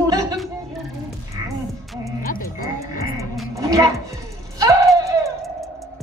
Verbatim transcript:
Not that bad.